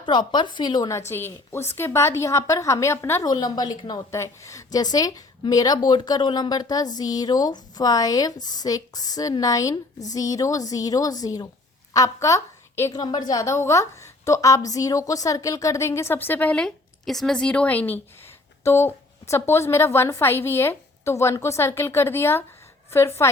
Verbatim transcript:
Proper fill होना चाहिए। उसके बाद यहाँ पर हमें अपना रोल नंबर लिखना होता है। जैसे मेरा बोर्ड का रोल नंबर था zero five six nine zero zero zero. आपका एक नंबर ज़्यादा होगा तो आप ज़ीरो को सर्किल कर देंगे सबसे पहले, इसमें ज़ीरो है ही नहीं। तो सपोज मेरा वन फाइव ही है तो वन को सर्किल कर दिया, फिर फाइव